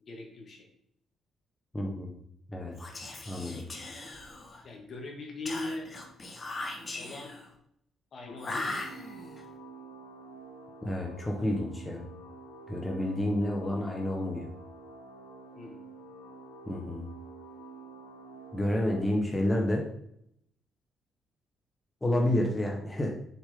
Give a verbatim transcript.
Gerekli bir şey. Hı hı. Evet. Whatever you Anladım. do, Yani don't görebildiğinle look behind you. olan aynı olmuyor. Run. Evet, çok ilginç ya. Görebildiğimle olan aynı olmuyor. Hı. Hı hı. Göremediğim şeyler de olabilir yani.